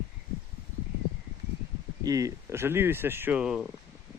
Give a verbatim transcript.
І жаліюся, що